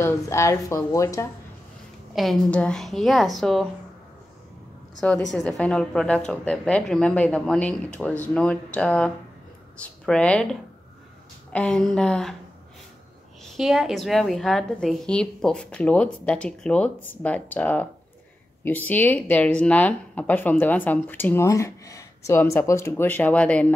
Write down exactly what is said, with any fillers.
R for water. And uh, yeah, so so this is the final product of the bed. Remember, in the morning it was not uh, spread. And uh, here is where we had the heap of clothes, dirty clothes, but uh, you see there is none apart from the ones I'm putting on. So I'm supposed to go shower, then